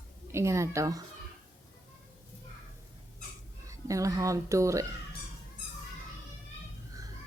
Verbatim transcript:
ഇങ്ങനെ കേട്ടോ ഞങ്ങൾ ഹോം ടൂറ്.